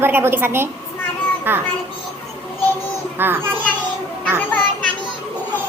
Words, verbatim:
वर काय भौतिक साधने? हां हां हां